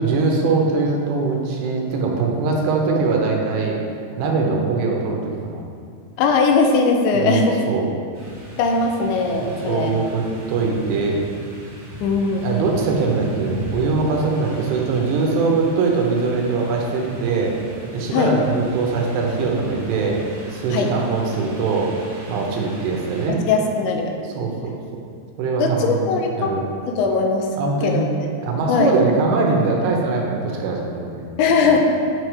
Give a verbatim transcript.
重曹というと、うちっていうか僕が使うときはだいたい鍋の焦げを取るときかああ、いいです、いいでな。うん、す。そう。使いますね、それ。そう取っといて、うあ、どっちん。先やるんだっけお湯を沸かすんだっけそれとも重曹を振っといて水を入れて沸かしてって、でしばらくはい。沸騰させたら火を止めて、数時間はい。放置すると、まあ、落ちるってやつだよ落ちやね。すくなる。そうそうそう。これはどっち多分もありかやる。だと思いますあ、本けど当にね。あ、まあはそうだよね。い。考えてみたら大差ないもん、どっちからすると。